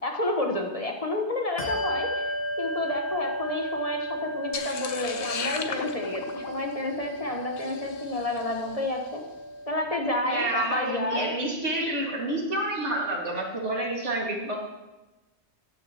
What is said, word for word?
এখনো পর্যন্ত এখনো এখানে মেলাটা হয়, কিন্তু দেখো এখন এই সময়ের সাথে তুমি যেটা বললে যে আমরাও চেঞ্জ হয়ে গেছি, সময় চেঞ্জ হয়েছে, আমরা চেঞ্জ হয়েছি, মেলা মেলার মতোই আছে। মেলাতে যাই, হ্যাঁ আমার দেখা যায়। মিষ্টি মিষ্টি অনেক ভালো লাগতো, আমার ছোটবেলায় মিষ্টি অনেক বেশি